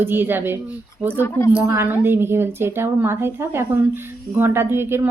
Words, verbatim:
বুঝিয়ে যাবে। ও তো খুব মহা আনন্দেই মেখে ফেলছে। এটা ওর মাথায় থাক, এখন ঘন্টা দুয়েকের